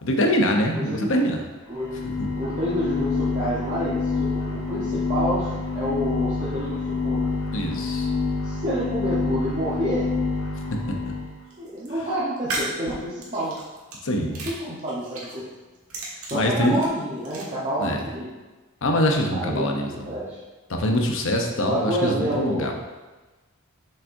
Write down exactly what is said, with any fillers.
Tem que terminar, né? Tem que terminar. O, o treino de Butsukais lá, o principal é o hospedeiro do futuro. Isso. Se ele comer tudo e morrer, não vai acontecer, porque é o principal. Sim. Não sabe isso aqui. Mas tem. Né? É. Ah, mas acho que eles vão acabar o anime. Tá fazendo muito sucesso e tal. Acho que eles vão prolongar.